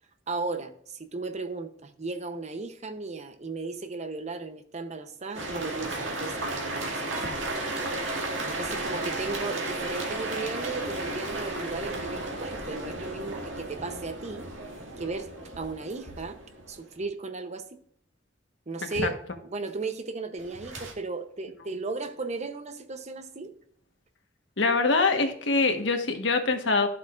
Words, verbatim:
Ahora, si tú me preguntas, llega una hija mía y me dice que la violaron y está embarazada, no lo pienso dos veces antes de decírselo. Entonces, como que tengo diferentes opiniones dependiendo del lugar en que yo me encuentre. No es lo mismo que te pase a ti que ver a una hija sufrir con algo así. No sé, Exacto. bueno, tú me dijiste que no tenías hijos, pero ¿te, te logras poner en una situación así? La verdad es que yo sí, yo he pensado